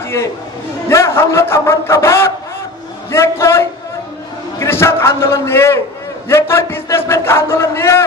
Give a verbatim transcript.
ये हम लोग का मन का बात, ये कोई कृषक आंदोलन नहीं है, ये कोई बिजनेसमैन का आंदोलन नहीं है।